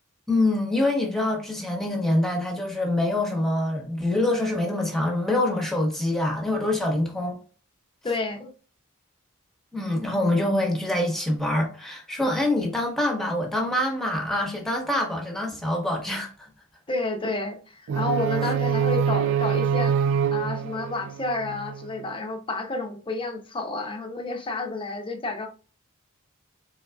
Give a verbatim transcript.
嗯，因为你知道之前那个年代，它就是没有什么娱乐设施，没那么强，没有什么手机啊，那会儿都是小灵通。对，嗯，然后我们就会聚在一起玩儿，说，哎，你当爸爸，我当妈妈啊，谁当大宝，谁当小宝，这样。对对，然后我们当时还会搞搞一些啊什么瓦片儿啊之类的，然后拔各种不一样的草啊，然后弄些沙子来，就假装